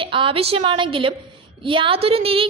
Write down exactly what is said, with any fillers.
ആവശ്യമാണെങ്കിലും യാതൊരു നിരീ